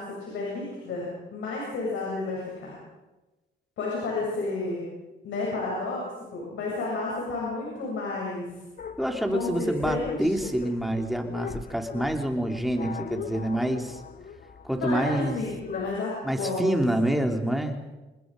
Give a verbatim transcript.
se estiver líquida, mais pesada ele vai ficar. Pode parecer, né, paradoxo, mas se a massa está muito mais... Eu achava que se você batesse ele mais e a massa ficasse mais homogênea, que você quer dizer, né? Mais... Quanto mais... mais fina mesmo, é?